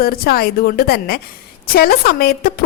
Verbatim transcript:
search ആയതുകൊണ്ട് തന്നെ ചില സമയത്ത്